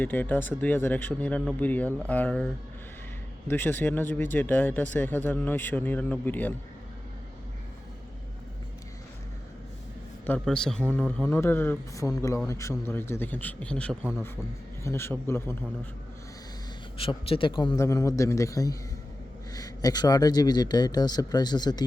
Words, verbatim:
যেটা এটা আছে দুই হাজার একশো নিরানব্বই রিয়াল, আর দুইশো ছিয়ান্ন জিবি যেটা এটা আছে এক হাজার নয়শো নিরানব্বই রিয়াল। তারপর আছে হনর। হনরের ফোনগুলো অনেক সুন্দর, এই যে দেখেন এখানে সব হনর ফোন, এখানে সবগুলো ফোন হনর। সবচেয়ে কম দামের মধ্যে আমি দেখাই, একশো আঠাশ জিবি যেটা এটা আছে প্রাইস আছে